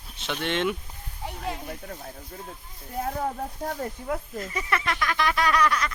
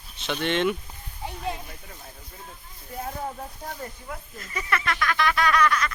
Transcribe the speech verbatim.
স্বাধীন বেশি